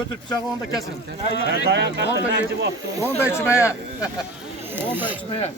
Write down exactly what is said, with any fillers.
Götür bıçağı onu da kesin. Onu da içmeye. Onu da içmeye.